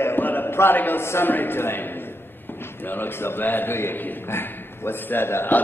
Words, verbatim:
What a prodigal son returned. You don't look so bad, do you, kid? What's that? Uh,